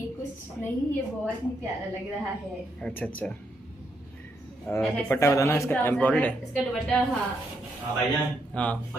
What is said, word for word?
कुछ नहीं, ये बहुत ही प्यारा लग रहा है। अच्छा अच्छा, दुपट्टा बताना इसका एम्ब्रॉयडर्ड है इसका दुपट्टा। हाँ हाँ भाईजान, हाँ